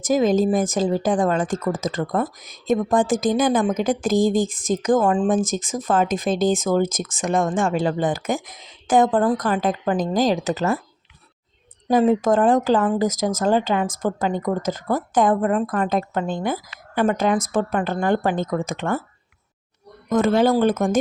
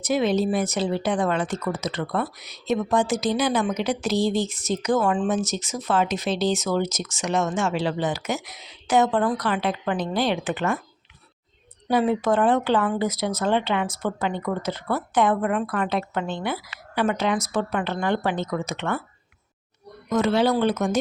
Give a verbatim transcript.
வச்சு வெளி மேய்ச்சல் விட்டு அதை வளர்த்தி கொடுத்துட்ருக்கோம். இப்போ பார்த்துக்கிட்டிங்கன்னா நம்மக்கிட்ட த்ரீ வீக்ஸ் சிக்கு, one month six, forty five days old six எல்லாம் வந்து அவைலபிளாக இருக்குது. தேவைப்படும் கான்டாக்ட் பண்ணிங்கன்னா எடுத்துக்கலாம். நம்ம இப்போ ஓரளவுக்கு லாங் டிஸ்டன்ஸ் எல்லாம் ட்ரான்ஸ்போர்ட் பண்ணி கொடுத்துட்ருக்கோம். தேவைப்படும் கான்டாக்ட் பண்ணிங்கன்னா நம்ம ட்ரான்ஸ்போர்ட் பண்ணுறதுனால பண்ணி கொடுத்துக்கலாம். ஒருவேளை உங்களுக்கு வந்து